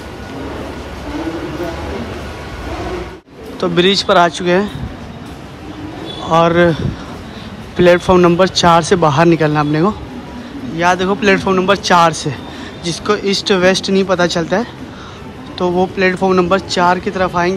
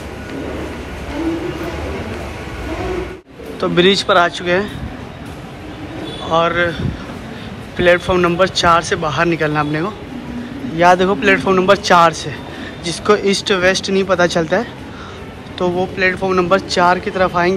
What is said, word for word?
तो ब्रिज पर आ चुके हैं और प्लेटफॉर्म नंबर चार से बाहर निकलना अपने को। याद देखो प्लेटफॉर्म नंबर चार से, जिसको ईस्ट वेस्ट नहीं पता चलता है तो वो प्लेटफॉर्म नंबर चार की तरफ आएंगे।